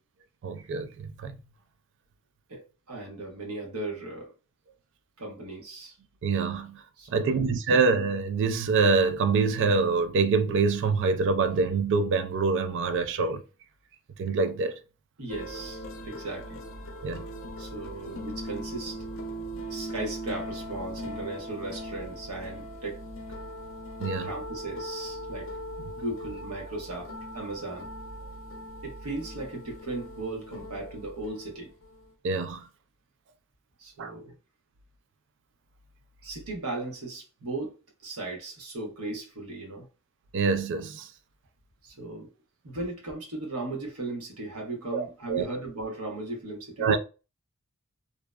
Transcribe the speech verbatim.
Okay, okay, fine. and uh, many other uh, companies. Yeah, I think So this uh, this uh, companies have taken place from Hyderabad then to Bangalore and Maharashtra. I think like that. yes, exactly. Yeah. So which consist skyscrapers, malls, international restaurants, and tech Yeah. campuses like Google, Microsoft, Amazon. It feels like a different world compared to the old city. Yeah. So city balances both sides so gracefully, you know. Yes. Yes. So when it comes to the Ramoji Film City, have you come have you heard about Ramoji Film City?